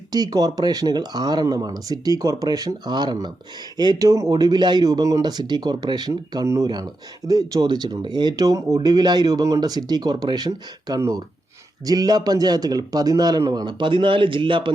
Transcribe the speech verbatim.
City കോർപ്പറേഷനുകൾ ആറെണ്ണമാണ്. City corporation ആറെണ്ണം. ഏറ്റവും ഒടുവിലായി രൂപം കൊണ്ട സിറ്റി കോർപ്പറേഷൻ കണ്ണൂരാണ്. ഇത് ചോദിച്ചിട്ടുണ്ട്. ഏറ്റവും ഒടുവിലായി രൂപം കൊണ്ട സിറ്റി കോർപ്പറേഷൻ കണ്ണൂർ. ജില്ലാ പഞ്ചായത്തുകൾ പതിനാലെണ്ണമാണ്. പതിനാല് ജില്ലാ